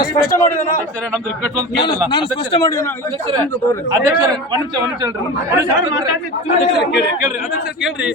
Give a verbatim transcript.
ಸ್ಪಷ್ಟ ಮಾಡಿದನ ಅಧ್ಯಕ್ಷರೇ ನಮ್ದು ರಿಕ್ವೆಸ್ಟ್ ಒಂದು ಕೇಳಲ್ಲ ನಾನು ಸ್ಪಷ್ಟ ಮಾಡಿದನ ಅಧ್ಯಕ್ಷರೇ ಅಧ್ಯಕ್ಷರೇ ಒಂದು ನಿಮಿಷ ಒಂದು ನಿಮಿಷ ಹೇಳ್ರಿ ಅಧ್ಯಕ್ಷರೇ ಕೇಳ್ರಿ ಕೇಳ್ರಿ ಅಧ್ಯಕ್ಷರೇ ಕೇಳ್ರಿ